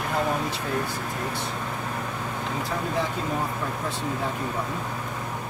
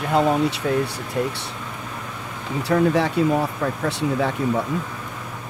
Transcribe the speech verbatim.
how long each phase it takes. You can turn the vacuum off by pressing the vacuum button.